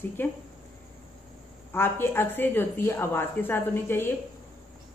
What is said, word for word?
ठीक है। आपकी अक्सर जो होती है आवाज के साथ होनी चाहिए।